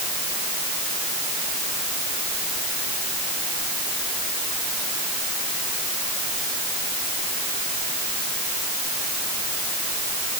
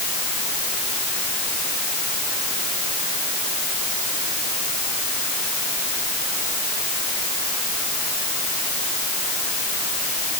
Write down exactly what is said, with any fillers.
(no speech)